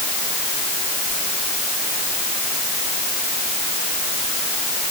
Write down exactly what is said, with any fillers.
(no speech)